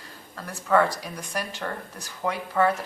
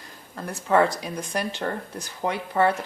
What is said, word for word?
And this part in the center, this white part that